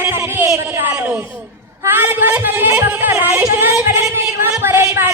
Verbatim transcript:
एकत्र आलो. हा दिवस म्हणजे फक्त राष्ट्रीय